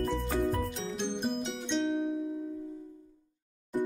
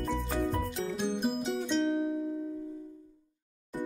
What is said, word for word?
(no speech)